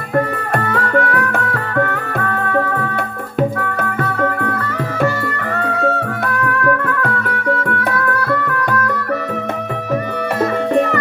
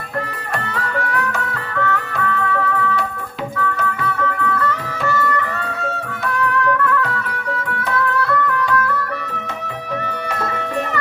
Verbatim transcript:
(no speech)